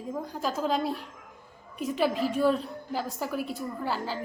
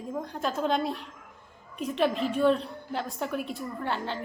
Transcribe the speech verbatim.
দেবো। ততক্ষণ আমি কিছুটা ভিডিওর ব্যবস্থা করি, কিছু রান্নার